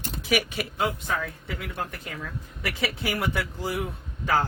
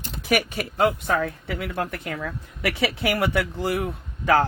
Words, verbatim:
kit came, oh sorry, didn't mean to bump the camera. The kit came with a glue dot.